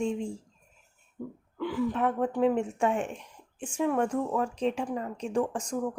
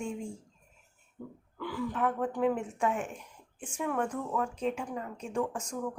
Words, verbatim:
देवी भागवत में मिलता है। इसमें मधु और केटभ नाम के दो असुरों